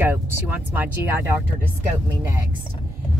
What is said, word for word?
scoped. She wants my G I doctor to scope me next.